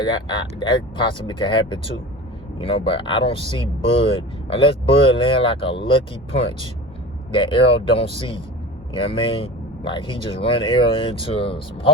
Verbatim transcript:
That, I, that possibly could happen too, you know, but I don't see Bud, unless Bud land like a lucky punch that Errol don't see, you know what I mean? Like, he just run Errol into some